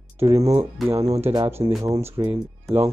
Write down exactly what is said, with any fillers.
To remove the unwanted apps in the home screen, long